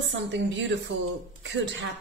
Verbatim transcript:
something beautiful could happen.